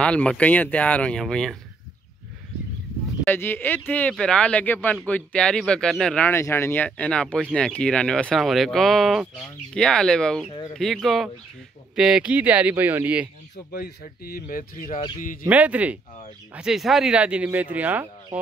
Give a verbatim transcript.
हाल मकइयां तैयार हुई पे जी। इतने फिर लगे पन कोई तैयारी पर करने राणे शाणे नहीं इन्हें पूछने की राने। अस्सलाम वालेकुम, क्या हाल है बाबू, ठीक हो? ते की तैयारी पई होनी है? मेथरी राधी। मेथरी अच्छा सारी राधी नहीं मेथरी। हाँ